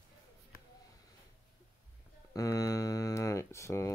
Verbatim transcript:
Um, right, so